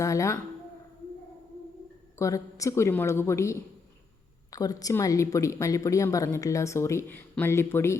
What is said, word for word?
മസാല, കുറച്ച് കുരുമുളക് പൊടി, കുറച്ച് മല്ലിപ്പൊടി മല്ലിപ്പൊടി ഞാൻ പറഞ്ഞിട്ടില്ല, സോറി. മല്ലിപ്പൊടി,